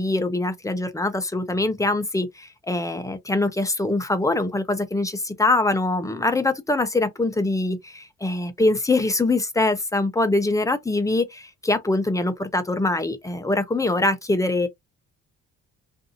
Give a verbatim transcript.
di rovinarti la giornata assolutamente, anzi, ehm, ti hanno chiesto un favore, un qualcosa che necessitavano, mhmm, arriva tutta una serie appunto di, ehm, pensieri su me stessa un po' degenerativi che appunto mi hanno portato ormai, ehm, ora come ora a chiedere